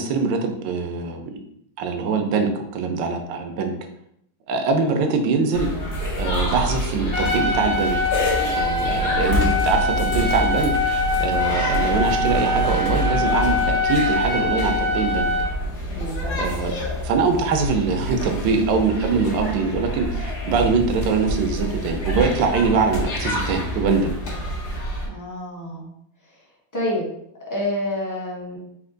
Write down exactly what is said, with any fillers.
بيستلم الراتب آه، على اللي هو البنك والكلام ده، على على البنك. أ قبل ما الراتب ينزل آآ باحذف التطبيق بتاع البنك، آآ لإن أنتِ عارفة التطبيق بتاع البنك آآ لو أنا هاشتري أي حاجة أونلاين لازم أعمل تأكيد للحاجة الأونلاين عن تطبيق البنك. آآ فأنا قُمت حازف ال التطبيق أول من قبل ما القبض ينزل، ولكن بعد يومين تلاتة ألاقي نفسي نزّلته تاني، وبيطلع عيني بقى على ما أحذفه تاني وباندم. آه. طيب آمم